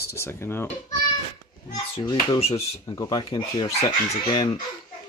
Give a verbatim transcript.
Just a second now. Once you refloat it and go back into your settings again,